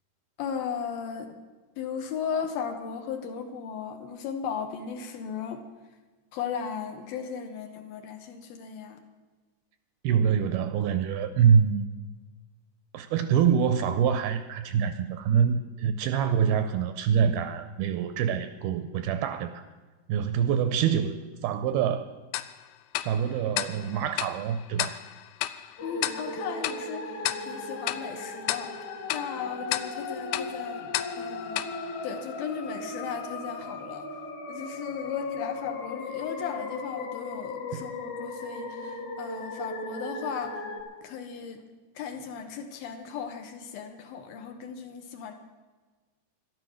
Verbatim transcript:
呃，比如说法国和德国、卢森堡、比利时、荷兰这些里面，你有没有感兴趣的呀？有的有的，我感觉，嗯，呃德国、法国还还挺感兴趣的，可能呃其他国家可能存在感没有这两个国家大，对吧？因为德国的啤酒，法国的法国的那个马卡龙，对吧？嗯，哦，看来你是挺喜欢美食的。那我给你推荐推荐，嗯，对，就根据美食来推荐好了。就是如果你来法国旅，因为这两个地方我都有生活过，所以，呃，法国的话可以看你喜欢吃甜口还是咸口，然后根据你喜欢。